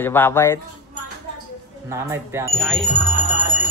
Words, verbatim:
बाबा आहेत, नाना आहेत त्या.